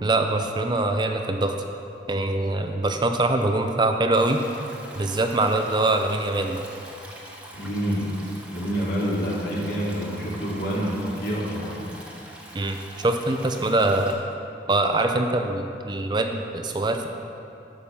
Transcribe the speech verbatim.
لا، برشلونة هي اللي كانت ضغط. يعني برشلونة بصراحة الهجوم بتاعه حلو قوي، بالذات مع الواد اللي هو لامين يامال ده. امم لامين يامال لعيب جامد، لو شفت له جوان خطيره بصراحه. مم. شفت انت اسمه ده؟ آه، عارف انت ال- الواد الصغير